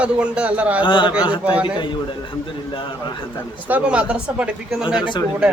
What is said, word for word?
അതുകൊണ്ട് നല്ല മദ്രസ പഠിപ്പിക്കുന്നതിന്റെ കൂടെ